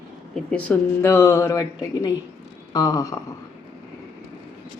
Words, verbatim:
किती सुंदर वाटतं की नाही. आ हा